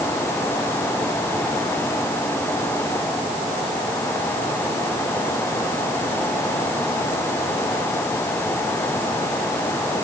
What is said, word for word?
(no speech)